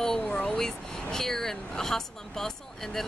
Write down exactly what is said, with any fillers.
We're always here in hustle and bustle, and then